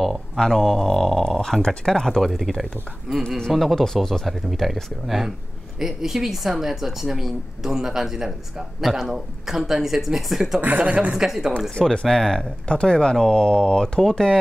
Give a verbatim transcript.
あのハンカチから鳩が出てきたりとか、うんうんうん、そんなことを想像されるみたいですけどね。うん、え響さんのやつはちなみにどんな感じになるんですか？なんかあの簡単に説明するとなかなか難しいと思うんですけど。そうですね。例えばあの到底